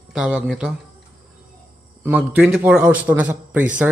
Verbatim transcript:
tawag nito, mag twenty-four hours to nasa freezer.